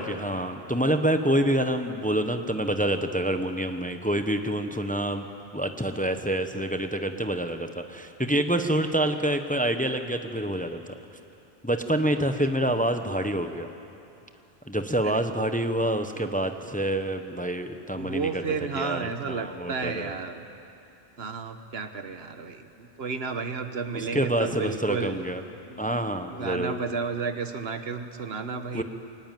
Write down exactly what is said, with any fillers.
कि हाँ, तो मतलब मैं कोई भी गाना बोलो ना तो मैं बजा लेता था हारमोनियम में, कोई भी ट्यून सुना अच्छा तो ऐसे ऐसे करते करते बजा लेता था, क्योंकि एक बार सुर ताल का एक बार आइडिया लग गया तो फिर हो जाता था। बचपन में ही था, फिर मेरा आवाज़ भारी हो गया, जब से आवाज़ भारी हुआ उसके बाद से भाई इतना मन ही नहीं करता था। हाँ ऐसा लगता है यार, हाँ क्या करें यार भाई, कोई ना भाई, अब जब मिलेंगे उसके बाद से बस थोड़ा कम गया। हाँ हाँ गाना बजा बजा के सुना के सुनाना भाई।